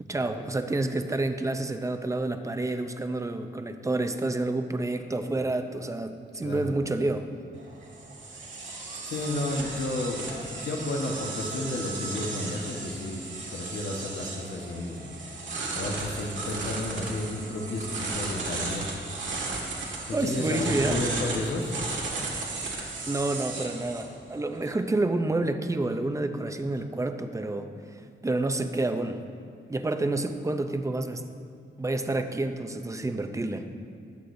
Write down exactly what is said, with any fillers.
Chao. O sea, tienes que estar en clase sentado al lado de la pared, buscando conectores, estás haciendo algún proyecto afuera, o sea, simplemente es mucho lío. Sí, no, yo, yo bueno, por cuestión de lo que yo manejo, pues sí, prefiero hacer las cosas de mí. Ahora, creo que es un poco de. Ay, sí, buena idea. No, no, para nada. A lo mejor quiero algún mueble aquí o alguna decoración en el cuarto, pero, pero no sé qué aún. Y aparte no sé cuánto tiempo más me vaya a estar aquí, entonces no sé si invertirle.